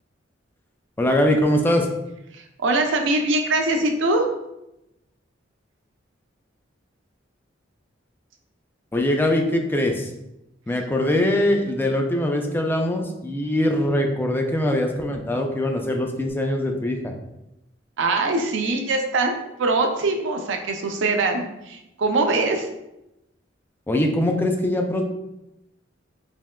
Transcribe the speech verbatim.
Hola Gaby, ¿cómo estás? Hola Samir, bien, gracias. ¿Y tú? Oye Gaby, ¿qué crees? Me acordé de la última vez que hablamos y recordé que me habías comentado que iban a ser los quince años de tu hija. Ay, sí, ya están próximos a que sucedan. ¿Cómo ves? Oye, ¿cómo crees que ya pronto?